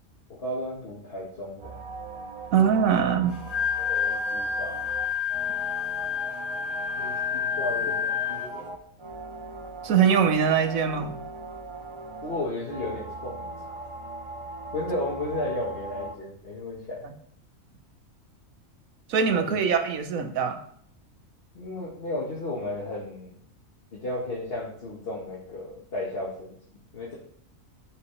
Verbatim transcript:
我高中读台中的。啊。是很有名的那一间吗？不过我觉得是有点臭。文哲王不是很有名的那一间，没那么强。所以你们课业压力也是很大。因为没有，就是我们很比较偏向注重那个在校成绩，因为